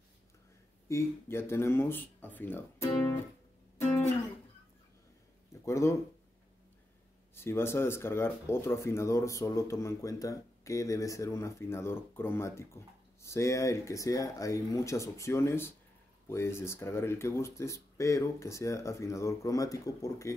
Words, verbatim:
Y ya tenemos afinado. ¿De acuerdo? Si vas a descargar otro afinador, solo toma en cuenta que debe ser un afinador cromático. Sea el que sea, hay muchas opciones. Puedes descargar el que gustes, pero que sea afinador cromático porque